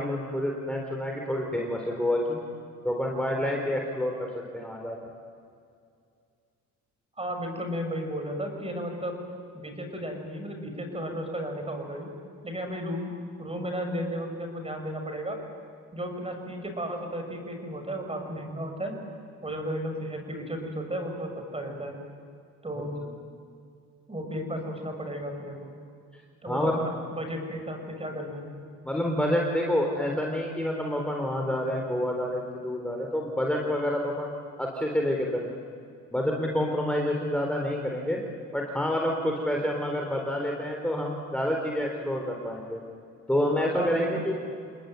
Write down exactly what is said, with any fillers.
मुझे मैंने सुना है कि थोड़ी फेमस है गोवा की, तो अपन वाइल्ड लाइफ भी एक्सप्लोर कर सकते हैं वहाँ जाकर। हाँ बिल्कुल, मैं वही बोल रहा था कि है ना, मतलब बीचेस तो जाएंगे ही, मतलब बीचेस तो हर रोज का जाने का होगा ही। लेकिन हमें रूम रूम है ना लेते वक्त भी हमको ध्यान देना पड़ेगा। जो कि ना सी के पास होता है, सी फेसिंग होता है, वो काफ़ी महंगा होता है। और जो मतलब एकदम शहर के बीचों बीच होता है वो थोड़ा सस्ता रहता है। तो अच्छा। वो भी एक बार सोचना पड़ेगा अपने को। तो हाँ मतलब मत, बजट के हिसाब से क्या करना है। मतलब बजट देखो, ऐसा नहीं कि मतलब अपन वहां जा रहे हैं, गोवा जा रहे हैं, इतनी दूर जा रहे हैं, तो बजट वगैरह तो अपन अच्छे से लेके चलेंगे। बजट में कॉम्प्रोमाइजेशन ज्यादा नहीं करेंगे। बट हाँ मतलब कुछ पैसे हम अगर बचा लेते हैं तो हम ज्यादा चीजें एक्सप्लोर कर पाएंगे। तो हम ऐसा हाँ करेंगे बिल्कुल। कि